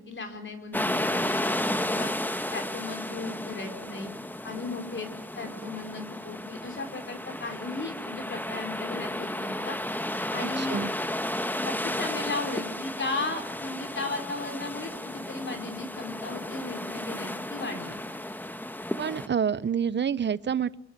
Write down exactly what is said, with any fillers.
ती लहान आहे म्हणून त्यातून फिरायचं नाही आणि मोठे आहेत त्यातून अशा प्रकारचा काहीही म्हणजे प्रकार आमच्या घरात होत नव्हता आणि अच्छा. असं ठरलेलं आहे की त्या म्हणजे त्या वातावरणामुळेच कुठेतरी माझी जी क्षमता होती नृत्य घेण्याची ती वाढली. पण अ, निर्णय घ्यायचा म्हटलं